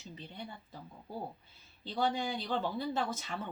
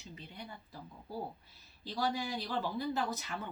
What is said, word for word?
준비를 해놨던 거고, 이거는 이걸 먹는다고 잠을